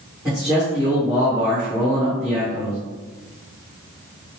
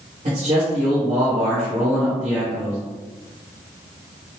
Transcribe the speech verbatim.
It's just the old Wabash rolling up the echoes.